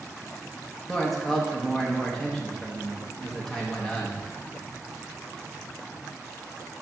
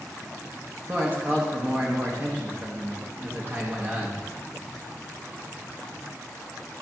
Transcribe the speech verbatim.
Lawrence called for more and more attention from him as the time went on.